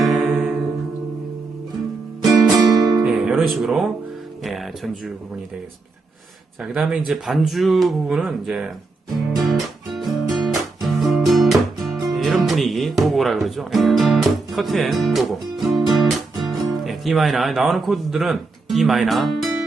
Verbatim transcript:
네, 이런 식으로 예, 전주 부분이 되겠습니다. 자, 그 다음에 이제 반주 부분은 이제 이런 분위기, 고고라 그러죠. 예, 커튼, 고고. 예, D 마이너. 나오는 코드들은 D 마이너,